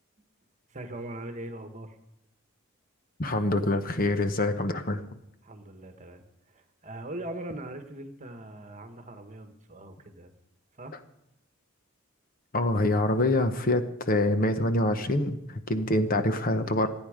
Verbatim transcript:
ازيك يا عمر؟ عامل ايه؟ إيه الاخبار؟ الحمد لله بخير. ازيك يا عبد الرحمن؟ الحمد لله تمام. آه، قول لي يا عمر، انا عرفت ان انت عندك عربيه بتسوقها وكده، صح؟ اه، هي عربية فيات مية وتمانية وعشرين، أكيد دي أنت عارفها، يعتبر